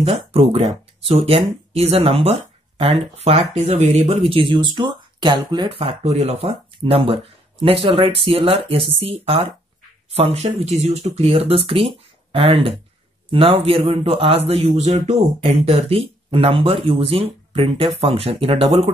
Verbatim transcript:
the program. So n is a number and fact is a variable which is used to calculate factorial of a number. Next I'll write C L R S C R function which is used to clear the screen, and now we are going to ask the user to enter the number using printf function. In a double quotation